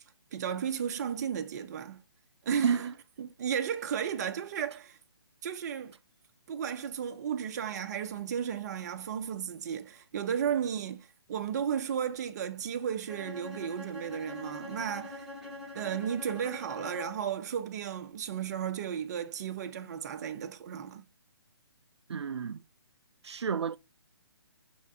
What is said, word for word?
比较追求上进的阶段，也是可以的，就是就是不管是从物质上呀，还是从精神上呀，丰富自己。有的时候你我们都会说这个机会是留给有准备的人嘛，那呃你准备好了，然后说不定什么时候就有一个机会正好砸在你的头上了。嗯，是我